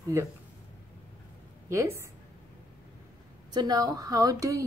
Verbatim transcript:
look. Yes. So now how do